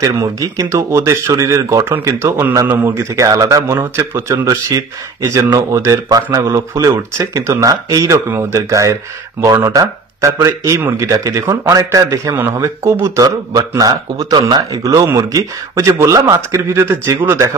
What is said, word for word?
জাতের মুরগি, কিন্তু ওদের শরীরের গঠন কিন্তু অন্যান্য মুরগি থেকে আলাদা। মনে হচ্ছে প্রচন্ড শীত, এজন্য ওদের পাখনাগুলো ফুলে উঠছে, কিন্তু না, এইরকম ওদের গায়ের বর্ণটা। তারপরে এই মুরগিটাকে দেখুন, অনেকটা দেখে মনে হবে কবুতর, বাট না, কবুতর না, এগুলোও মুরগি। ওই যে বললাম আজকের ভিডিওতে যেগুলো দেখা